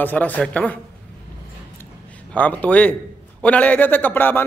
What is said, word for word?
सारा सैट है ना। हाँ तो ये नाले इहदे ते कपड़ा बन